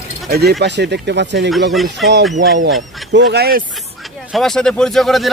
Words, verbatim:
এই যে পাশে দেখতে পাচ্ছেন এগুলো কিন্তু সব ওয়াও ওয়াও। তো গাইস সবার সাথে পরিচয় করে দিলাম।